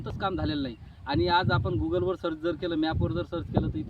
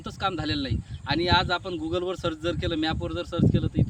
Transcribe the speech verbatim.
काम झालेलं नाही. आणि आज आपण गुगलवर सर्च जर केलं, मॅपवर जर सर्च केलं तर